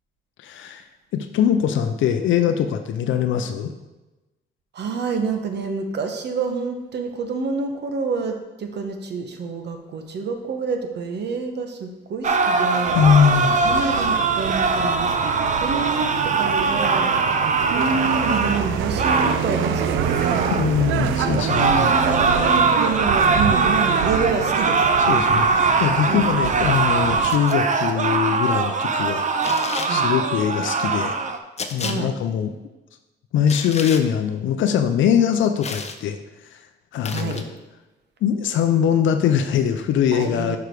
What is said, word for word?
えっと、ともこさんって映画とかって見られます？はい、なんかね、昔は本当に子供の頃はっていうかね、中、小学校、中学校ぐらいとか映画すっごい好きで、かなりいっぱい見たんですけど、大人になってからは、うーん、まあでも昔のことは忘れてて、うん、昔の映画でも、うんうん、映画が好きです。そうですね。いや僕もね、あの、中学ぐらいの時は、すごく映画好きで、もうなんかはい、もう、毎週のように、あの、昔あの、名画座とか言って、あはい。の、さんぼん立てぐらいで古い映画